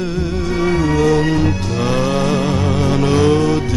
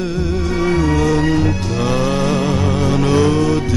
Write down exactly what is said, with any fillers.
Tanah